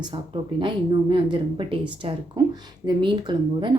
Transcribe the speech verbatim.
சாப்பிட்டோம் அப்படின்னா இன்னுமே வந்து ரொம்ப டேஸ்ட்டாக இருக்கும். இந்த மீன் குழம்போட